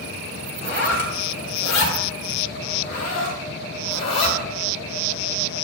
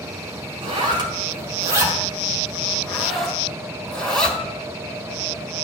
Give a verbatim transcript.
(no speech)